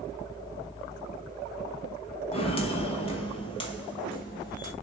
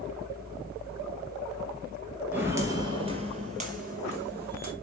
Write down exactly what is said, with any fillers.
(no speech)